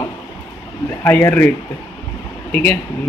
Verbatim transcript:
Higher rate पे, ठीक है।